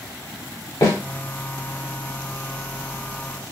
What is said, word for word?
(no speech)